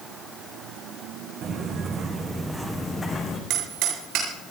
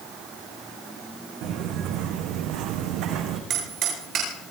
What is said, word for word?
(no speech)